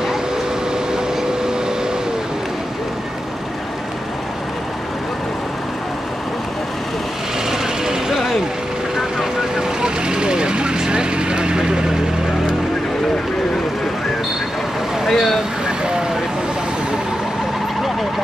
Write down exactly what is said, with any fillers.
Hey, uh,